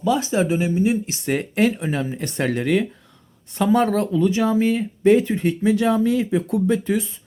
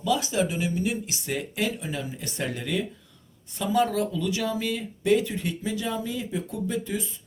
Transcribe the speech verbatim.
Bağışlar döneminin ise en önemli eserleri Samarra Ulu Camii, Beytül Hikme Camii ve Kubbetüs